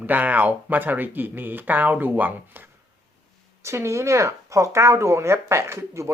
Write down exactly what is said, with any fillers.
ดาวมาทาริกินี้เก้าดวงทีนี้เนี่ยพอเก้าดวงนี้แปะขึ้นอยู่บน